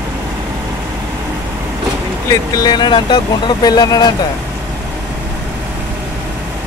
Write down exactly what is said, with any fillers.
ఇంట్లో ఎత్తులేనాడంట, గుంటను పెళ్ళి అన్నాడంట.